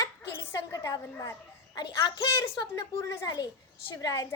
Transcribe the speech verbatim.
केली संकटावन मात आणि अखेर स्वप्न पूर्ण झाले. शिवरायांचा